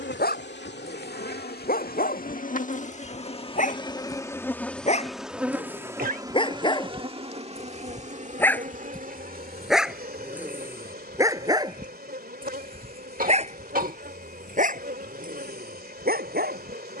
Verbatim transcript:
(no speech)